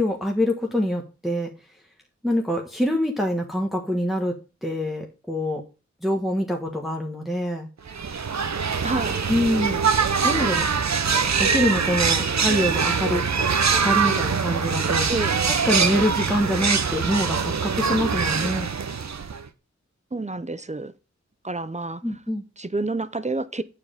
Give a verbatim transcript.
を浴びることによって、何か昼みたいな感覚になるって、こう、情報を見たことがあるので、はい。うーん、なんだろう、お昼のこの太陽の明かり光みたいな感じだと、確かに寝る時間じゃないって脳が錯覚しますもんね。そうなんです。だからまあ、うんうん。自分の中では結